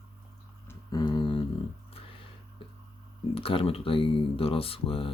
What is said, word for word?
Karmy tutaj dorosłe